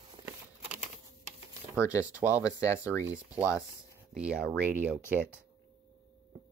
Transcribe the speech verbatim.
Purchased twelve accessories plus the uh, radio kit.